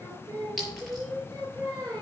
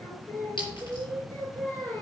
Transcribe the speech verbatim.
(no speech)